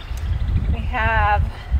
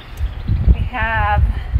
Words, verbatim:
We have